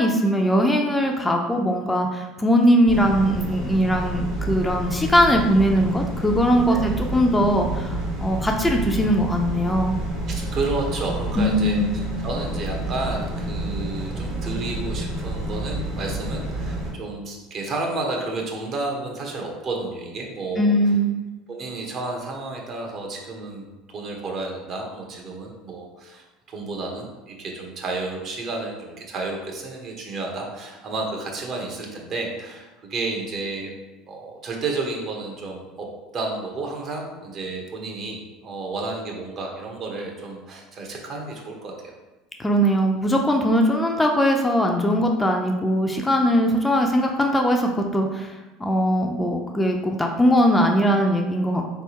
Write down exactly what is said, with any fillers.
있으면 여행을 가고 뭔가 부모님이랑 이랑 그런 시간을 보내는 것 그런 것에 쪼끔 더 어 가치를 두시는 것 같네요. 그렇죠. 그러니까 인제 음. 저는 이제 약간 그 좀 드리고 싶은 거는 말씀은 좀 이렇게 사람마다 그게 정답은 사실 없거든요 이게. 뭐 음. 본인이 처한 상황에 따라서 지금은 돈을 벌어야 된다. 뭐 지금은 뭐 돈보다는 이렇게 좀 자유 시간을 좀 이렇게 자유롭게 쓰는 게 중요하다. 아마 그 가치관이 있을 텐데 그게 인제 어 절대적인 거는 좀 없다는 거고 항상 인제 본인이 어 원하는 게 뭔가 이런 거를 좀 잘 체크하는 게 좋을 것 같아요. 그러네요. 무조건 돈을 쫓는다고 해서 안 좋은 것도 아니고 시간을 소중하게 생각한다고 해서 그것도 어 뭐 그게 꼭 나쁜 거는 아니라는 얘기인 것 같고